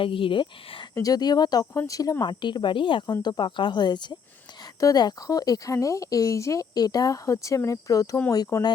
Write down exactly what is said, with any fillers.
ঘিরে, যদিও বা তখন ছিল মাটির বাড়ি, এখন তো পাকা হয়েছে। তো দেখো এখানে এই যে এটা হচ্ছে মানে প্রথম ওই কোণায়